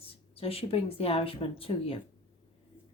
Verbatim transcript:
So she brings the Irishman to you.